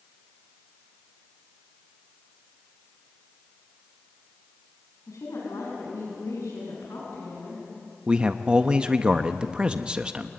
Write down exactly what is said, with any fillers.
We have always regarded the present system